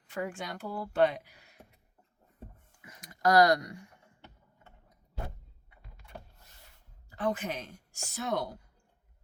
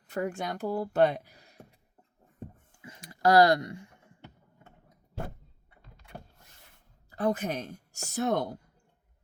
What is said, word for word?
for example, but, um, okay, so,